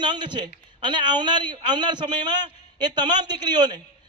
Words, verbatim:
અંગ છે અને આવનારી આવનાર સમયમાં એ તમામ દીકરીઓને